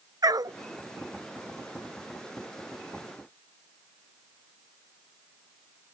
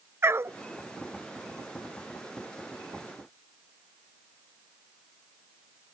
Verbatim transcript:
(no speech)